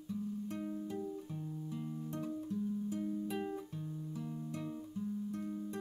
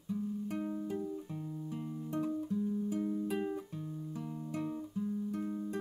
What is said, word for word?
(no speech)